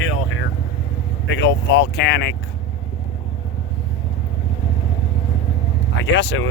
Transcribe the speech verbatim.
hill here. Big old volcanic. I guess it was